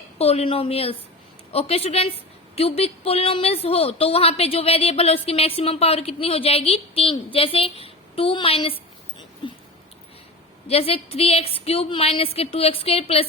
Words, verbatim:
Polynomials. Okay students, cubic polynomials हो तो वहां पे जो वेरिएबल है उसकी मैक्सिमम पावर कितनी हो जाएगी, तीन। जैसे टू माइनस जैसे थ्री एक्स क्यूब माइनस के टू एक्स स्क्वायर प्लस